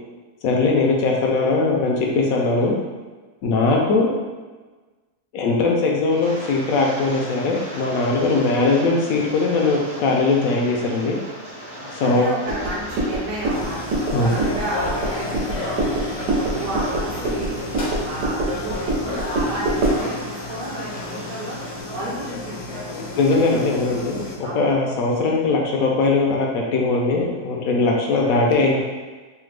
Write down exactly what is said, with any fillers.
సర్లే నేను చేస్తాను అని చెప్పేసి అన్నాను. నాకు ఎంట్రన్స్ ఎగ్జామ్‌లో సీట్ రాకపోయినా సరే, మా నాన్నగారు మేనేజ్‌మెంట్ సీట్ కొని నన్ను కాలేజ్‌లో జాయిన్ చేశారండి. So okay. మంచి నిర్ణయం. ఆ! నిజంగా ఆలోచించడం నువ్వు ఆ మంచి ఆహ్, నిర్ణయం కూడా అలాంటి నిర్ణయం తీసుకోవడం మన జీవితంలో మలుపు తిప్పింది. నిజమేనండి. అవునండి. ఒక సంవత్సరానికి రూ. ఒక లక్ష అలా కట్టేవాడిని. రెండు లక్షలు దాటే అయింది.